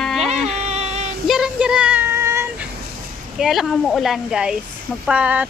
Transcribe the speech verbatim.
Jaran-jaran. Kaya lang umuulan guys. Magpa